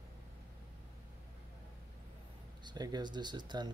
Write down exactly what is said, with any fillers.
So I guess this is ten